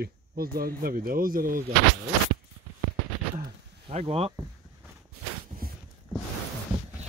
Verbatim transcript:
Hozd a, ne videózzál, hozd a videót. Megvan.